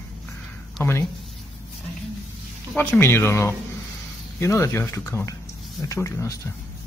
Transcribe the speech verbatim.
How many? I don't know. What do you mean you don't know? You know that you have to count. I told you last time.